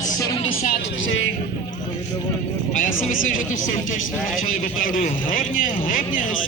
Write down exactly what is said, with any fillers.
sedmdesát tři. A já si myslím, že tu soutěž jsme začali opravdu hodně, hodně hezky.